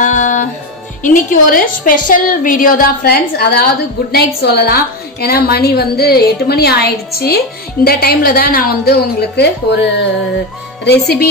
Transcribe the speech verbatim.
இன்னைக்கு ஒரு special video தான் ஃப்ரெண்ட்ஸ். அதாவது குட் நைட் சொல்லலாம். ஏன்னா மணி வந்து எட்டு மணி ஆயிடுச்சு. இந்த டைம்ல தான் நான் வந்து உங்களுக்கு ஒரு ரெசிபி